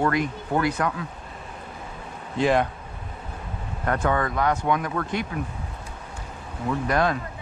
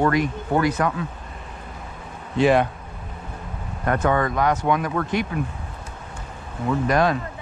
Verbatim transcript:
forty, forty something. Yeah, that's our last one that we're keeping. We're done.